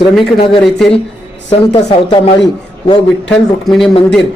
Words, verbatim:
श्रमिक नगर येथील संत सावतामाळी व विठ्ठल रुक्मिणी मंदिर